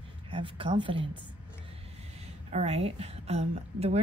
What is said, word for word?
Have confidence. All right. Um, the word